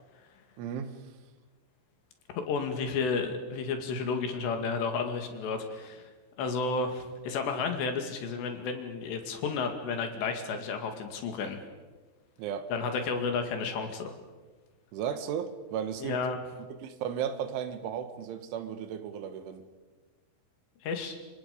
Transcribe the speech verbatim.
Mhm. Und wie viel, wie viel psychologischen Schaden der halt auch anrichten wird. Also, ich sag mal rein realistisch gesehen, wenn, wenn jetzt hundert Männer gleichzeitig einfach auf den zurennen, Ja. dann hat der Gorilla keine Chance. Sagst du? Weil es gibt Ja, wirklich vermehrt Parteien, die behaupten, selbst dann würde der Gorilla gewinnen. echt?